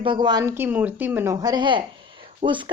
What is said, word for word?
भगवान की मूर्ति मनोहर है, उसका